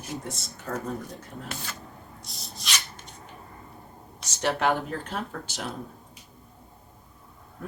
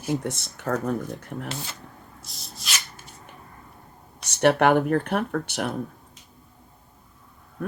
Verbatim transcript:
I think this card wanted to come out. Step out of your comfort zone.